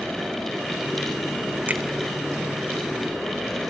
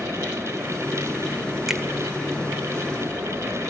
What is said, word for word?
(no speech)